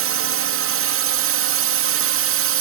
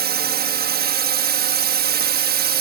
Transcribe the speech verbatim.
(no speech)